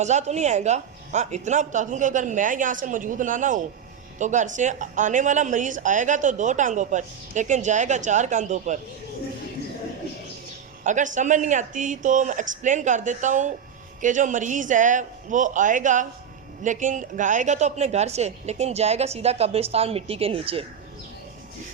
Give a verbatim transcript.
मज़ा तो नहीं आएगा। हाँ इतना बता दूँ कि अगर मैं यहाँ से मौजूद ना ना हूँ तो घर से आने वाला मरीज़ आएगा तो दो टांगों पर लेकिन जाएगा चार कंधों पर। अगर समझ नहीं आती तो मैं एक्सप्लेन कर देता हूँ कि जो मरीज़ है वो आएगा लेकिन आएगा तो अपने घर से लेकिन जाएगा सीधा कब्रिस्तान मिट्टी के नीचे।